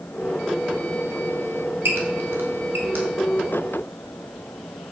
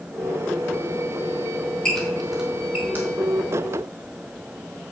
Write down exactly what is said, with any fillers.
(no speech)